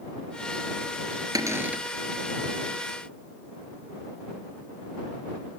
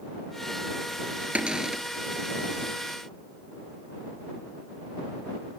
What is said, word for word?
(no speech)